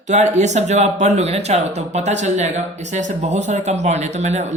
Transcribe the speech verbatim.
तो यार ये सब जब आप पढ़ लोगे ना चार तो पता चल जाएगा। ऐसे ऐसे बहुत सारे कंपाउंड है, तो मैंने